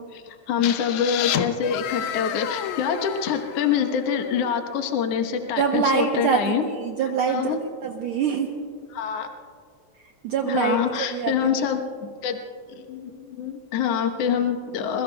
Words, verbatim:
हम सब कैसे इकट्ठे हो गए यार, जब छत पे मिलते थे रात को सोने से जब टाइम, लाइट सोते जाती टाइम। थी जब लाइट हम जाती तब भी। हाँ जब लाइट हाँ, चली फिर जाती हम थी। सब हाँ फिर हम